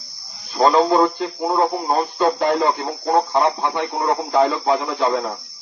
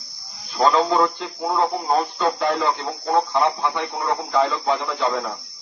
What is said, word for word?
ছ নম্বর হচ্ছে কোন রকম নন স্টপ ডায়লগ এবং কোন খারাপ ভাষায় কোন রকম ডায়লগ বাজানো যাবে না।